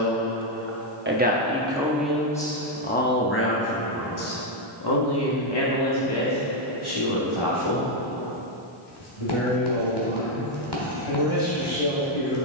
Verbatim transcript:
I got Econians all around for months. Only Annalyn today. She looked thoughtful. Very well done. And rest yourself here.